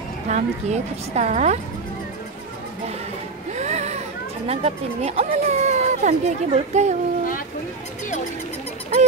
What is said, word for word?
다음 기회에 갑시다. 장난감도 있네. 어머나, 담비에게 뭘까요?